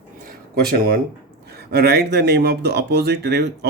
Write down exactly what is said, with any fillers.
Question one. Write the name of the opposite ray